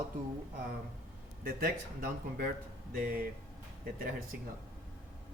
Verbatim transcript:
to um, detect and down convert the, the terahertz signal.